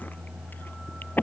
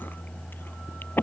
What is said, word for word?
(no speech)